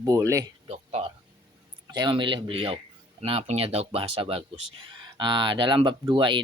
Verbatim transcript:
boleh doktor. Saya memilih beliau karena punya dauk bahasa bagus. Uh, dalam bab dua ini